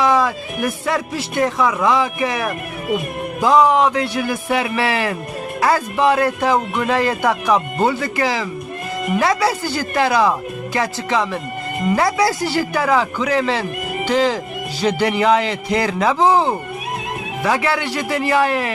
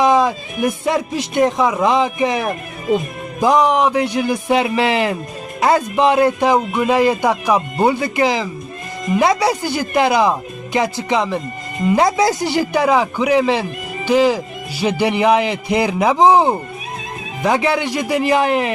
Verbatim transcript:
لسر پشت خراکه و باویج لسر من از بارتا و گناه تا قبول دکم نبس جترا کچکا من نبس جترا کره من ته ج دنیای تیر نبو وگر ج دنیای